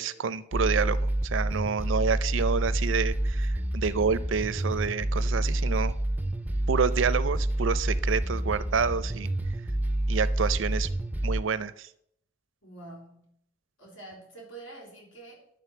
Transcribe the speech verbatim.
con puro diálogo. O sea, no, no hay acción así de, de golpes o de cosas así, sino puros diálogos, puros secretos guardados y, y actuaciones muy buenas. Wow. O sea, se podría decir que